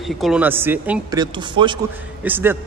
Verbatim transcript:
e coluna C em preto fosco. Esse detalhe